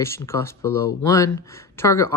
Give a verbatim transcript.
cost below one. Target